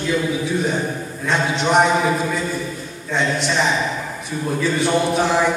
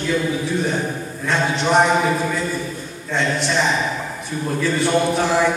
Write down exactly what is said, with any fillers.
to be able to do that and have the drive and the commitment that he's had to uh, give his own time.